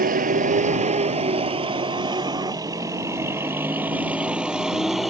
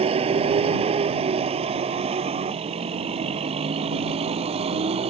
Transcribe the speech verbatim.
(no speech)